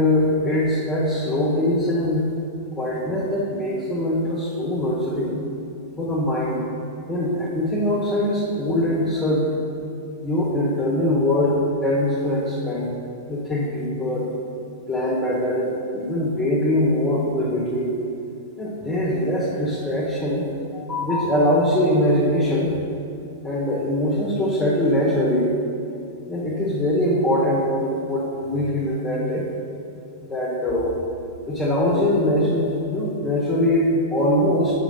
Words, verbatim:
It's that slow pace and quietness that makes the winter so nurturing for the mind. When everything outside is cold and sunny, your internal world tends to expand. You think deeper, plan better, even daydream more vividly. And there's less distraction, which allows your imagination and emotions to settle naturally. And it is very important what we feel in that day that uh, which allows you to measure, you know, naturally almost